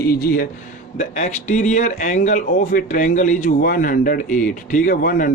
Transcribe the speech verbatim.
Easy है। The exterior angle of A triangle is one hundred eight, ठीक है, one hundred